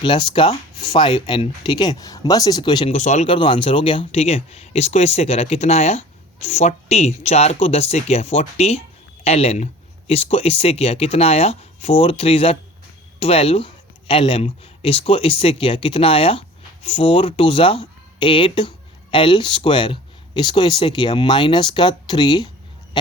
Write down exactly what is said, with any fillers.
Plus का five N, ठीक है। बस इस इक्वेशन को सॉल्व कर दो, आंसर हो गया, ठीक है। इसको इससे करा, कितना आया फोर्टी, चार को दस से किया फोर्टी एल एन। इसको इससे किया, कितना आया फोर थ्री ज़ा ट्वेल्व एल एम। इसको इससे किया, कितना आया फोर टू ज़ा एट एल स्क्वायर। इसको इससे किया माइनस का थ्री